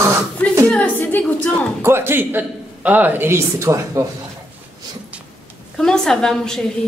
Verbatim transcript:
Plus vieux, c'est dégoûtant. Quoi? Qui? Ah, Élise, c'est toi. Oh. Comment ça va, mon chéri?